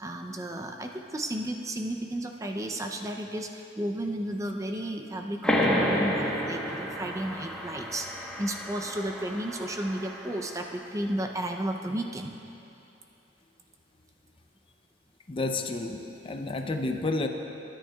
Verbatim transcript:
And uh, I think the signi- significance of Friday is such that it is woven into the very fabric of the modern life, like the Friday night lights, in response to the trending social media posts that proclaim the arrival of the weekend. That's true. And at a deeper level,